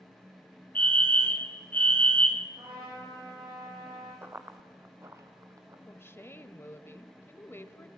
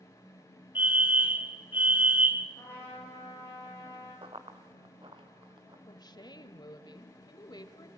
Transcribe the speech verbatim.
Oh, Shane movie. Can you wait for it?